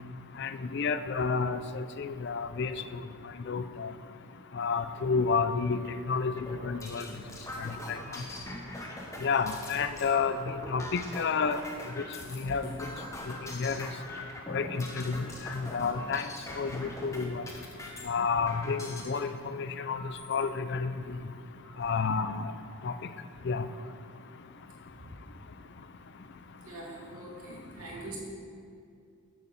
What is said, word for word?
and we are uh, searching uh, ways to find out uh, uh, through uh, the technology-driven world which is running right now. Yeah, and uh, the topic uh, which we have been speaking here is quite incredible, and uh, thanks for you to uh, bring more information on this call regarding the uh, topic. Yeah, Yeah, okay. Thank you.